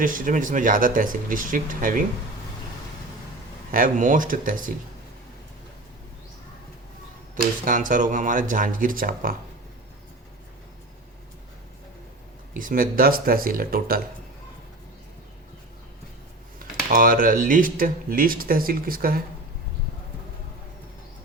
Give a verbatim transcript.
District में जिसमें ज़्यादा तहसील, डिस्ट्रिक्ट हैविंग हैव मोस्ट तहसील, तो इसका आंसर होगा हमारा जांजगीर चांपा। इसमें दस तहसील है टोटल। और लिस्ट लिस्ट तहसील किसका है?